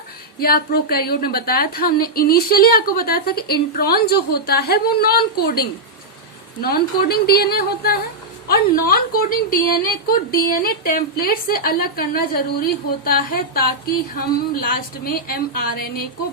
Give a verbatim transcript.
या प्रोकैरियोट में बताया था हमने। इनिशियली आपको बताया था कि इंट्रॉन जो होता है वो non coding non coding DNA होता है, और नॉन कोडिंग डीएनए को डीएनए टेम्पलेट से अलग करना जरूरी होता है ताकि हम लास्ट में एमआरएनए को